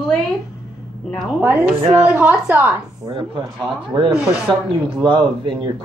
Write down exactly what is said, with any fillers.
Kool-Aid? No. Why does it smell like hot sauce? We're gonna put hot. We're gonna put something you love in your